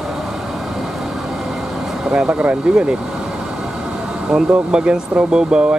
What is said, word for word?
Ternyata keren juga nih. Untuk bagian strobo bawah